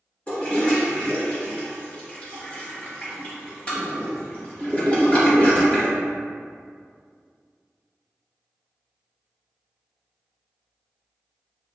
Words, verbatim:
(no speech)